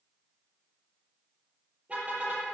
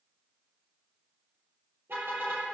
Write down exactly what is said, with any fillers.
(no speech)